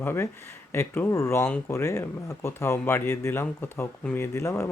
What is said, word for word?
ভাবে একটু রং করে কোথাও বাড়িয়ে দিলাম, কোথাও কমিয়ে দিলাম এবং